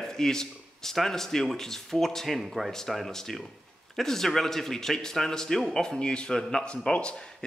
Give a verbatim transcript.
is stainless steel, which is four ten grade stainless steel. Now, this is a relatively cheap stainless steel, often used for nuts and bolts.